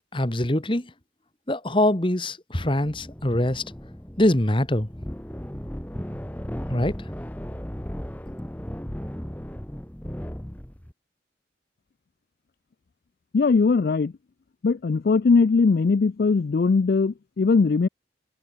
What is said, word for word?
Absolutely. The hobbies, friends, rest, these matter, right? Yeah, you are right. But unfortunately, many people don't uh, even remember